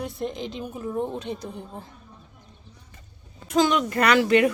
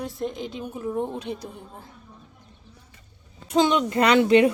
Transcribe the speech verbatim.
এই ডিমগুলোরও উঠাইতে হইব। সুন্দর ঘ্রাণ বের